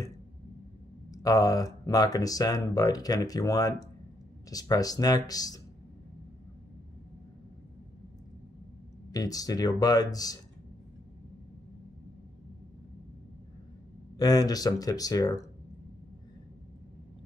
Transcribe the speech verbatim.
Uh, I'm not going to send, but you can if you want. Just press next. Beat Studio Buds. And just some tips here.